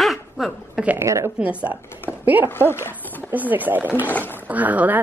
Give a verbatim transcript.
Ah, whoa. Okay, I gotta open this up. We gotta focus. This is exciting. Wow, that's